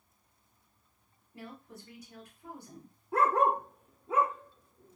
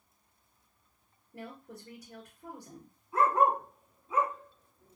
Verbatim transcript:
Milk was retailed frozen.